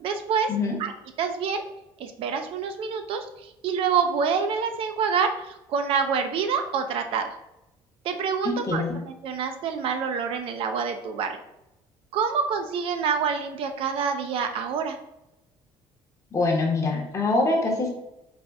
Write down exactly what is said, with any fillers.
Después, Ujú. agitas bien, esperas unos minutos y luego vuélvelas a enjuagar con agua hervida o tratada. Te pregunto porque Entiendo. mencionaste el mal olor en el agua de tu barrio. ¿Cómo consiguen agua limpia cada día ahora? Bueno, mira, ahora casi